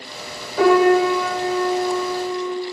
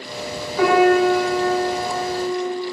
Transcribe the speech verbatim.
(no speech)